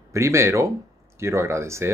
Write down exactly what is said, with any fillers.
Primero, quiero agradecer